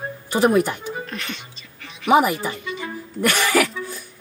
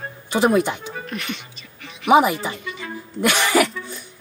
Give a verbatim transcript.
とても痛いと。まだ痛い。で、